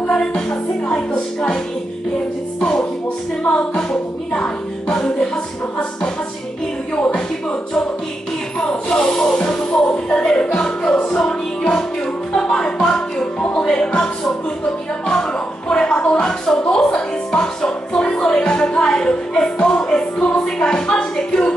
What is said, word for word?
憧れた世界と視界に現実逃避もしてまう過去と未来、まるで橋の端と端にいるような気分、ちょうどいい気分、情報欲望満たれる環境、承認欲求たまれバッキュー、求めるアクション、ぶっときなパブロン、これアトラクション、動作ディスファクション、それぞれが抱える エスオーエス、この世界マジで究極